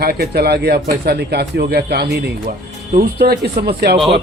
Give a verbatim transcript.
खा के चला गया, पैसा निकासी हो गया, काम ही नहीं हुआ। तो उस तरह की समस्याओं को